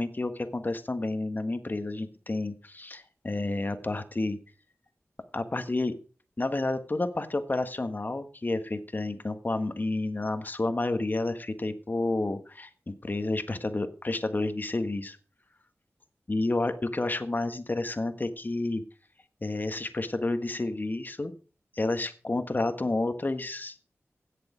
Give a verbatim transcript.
é o que acontece também na minha empresa. A gente tem é, a parte, a parte, na verdade, toda a parte operacional que é feita em campo, e na sua maioria ela é feita aí por empresas prestador, prestadores de serviço. E eu, o que eu acho mais interessante é que é, esses prestadores de serviço, elas contratam outras